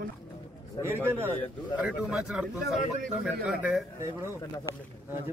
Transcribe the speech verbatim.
two match నడుస్తుంది sir మొత్తం ఎట్లా అంటే ఇప్పుడు